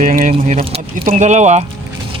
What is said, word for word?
Kaya ngayon mahirap. At itong dalawa,